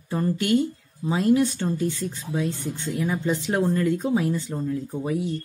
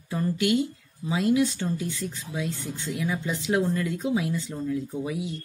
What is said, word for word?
twenty minus twenty-six by six. ஏன்னா பிளஸ்ல ஒன்று எழுதிக்கோ மைனஸ்ல ஒன்று எழுதிக்கோ. y